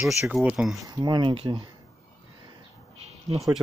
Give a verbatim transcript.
Жучек вот он маленький, ну хоть